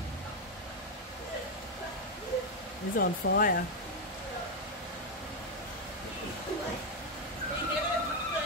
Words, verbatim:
He's on fire.